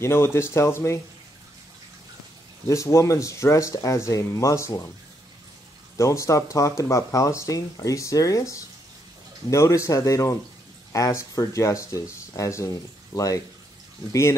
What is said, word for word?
You know what this tells me? This woman's dressed as a Muslim. Don't stop talking about Palestine. Are you serious? Notice how they don't ask for justice, as in, like, being